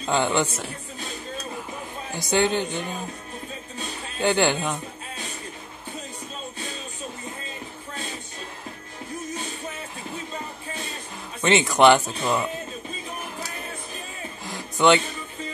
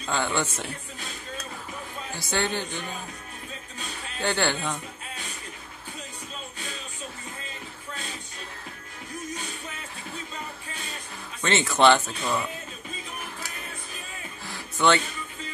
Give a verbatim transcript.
Alright, let's see. I saved it, didn't I? Yeah, I did, huh? We need classic, huh? So, like,